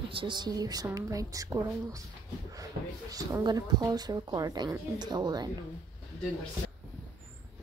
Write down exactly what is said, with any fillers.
to see some red squirrels. So I'm gonna pause the recording until then.